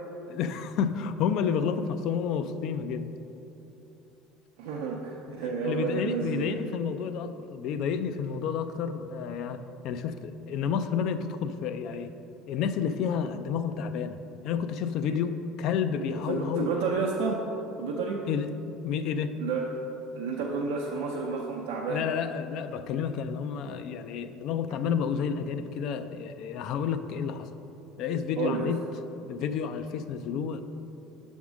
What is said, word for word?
هم اللي بيغلطوا في نفسهم، هم مبسوطين جدا. اللي بيضايقني بيضايقني في الموضوع ده اكتر بيضايقني في الموضوع ده اكتر آه يعني يعني شفت ان مصر بدات تدخل في يعني الناس اللي فيها دماغهم تعبانه. انا كنت شفت فيديو كلب بيهوهو بيطري يا اسطى بيطري. ايه ده؟ مين ايه ده؟ لا اللي انت بتقول ناس في مصر دماغهم تعبانه. لا لا لا بكلمك يعني هم يعني دماغهم تعبانه بقوا زي الاجانب كده. يعني هقول لك ايه اللي حصل. لقيت فيديو على النت، فيديو على الفيس نزلوه